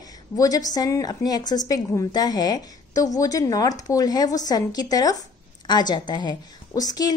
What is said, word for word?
वो जब सन अपने एक्सिस पे घूमता है तो वो जो नॉर्थ पोल है वो सन की तरफ आ जाता है। उसके